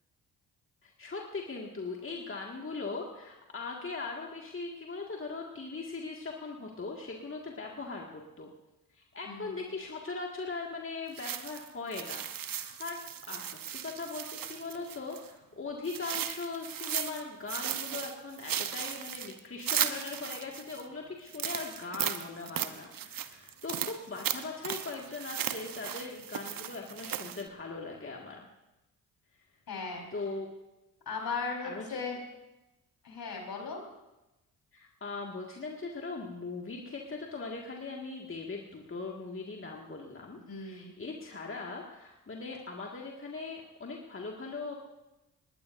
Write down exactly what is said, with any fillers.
সত্যি কিন্তু এই গানগুলো আগে আরো বেশি কি বলতো, ধরো টিভি সিরিজ যখন হতো সেগুলোতে ব্যবহার করতো। এখন হুম। দেখি সচরাচর আর মানে ব্যবহার হয় না। আর আর সত্যি কথা বলতে কি বলতো, অধিকাংশ সিনেমার গানগুলো এখন এতটাই মানে নিকৃষ্ট ধরনের হয়ে গেছে যে ওগুলো ঠিক শুনে আর গান মনে হয় না। তো খুব বাছা বাছাই কয়েকজন আছে তাদের গানগুলো এখনো শুনতে ভালো লাগে আমার। হ্যাঁ, তো আমার আরো হচ্ছে। যে হ্যাঁ, বলো। আহ, বলছিলাম যে ধরো মুভির ক্ষেত্রে তো তোমাকে খালি আমি দেবের দুটো মুভিরই নাম বললাম। হুম। এছাড়া মানে আমাদের এখানে অনেক ভালো ভালো